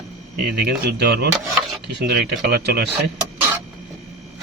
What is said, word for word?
এই দেখেন দুধ দেওয়ার পর কি সুন্দর একটা কালার চলে আসছে।